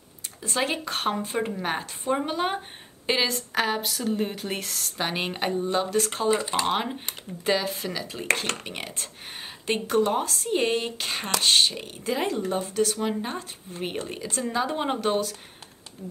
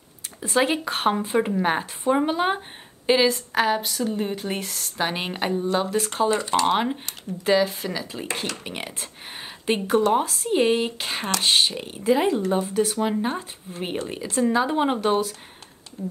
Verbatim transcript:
It's like a comfort matte formula. It is absolutely stunning. I love this color on. Definitely keeping it. The Glossier Cache. Did I love this one? Not really. It's another one of those